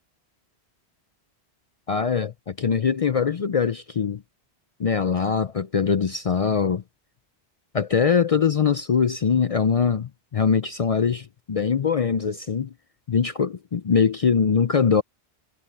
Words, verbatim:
Ah, é. Aqui no Rio tem vários lugares que, né, Lapa, Pedra do Sal, até toda a Zona Sul, assim, é uma, realmente são áreas bem boêmias, assim, vinte co- meio que nunca dorme.